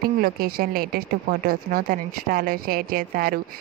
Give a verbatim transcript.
Shooting location latest ఫొటోస్ను తన ఇన్స్టాలో share చేశారు.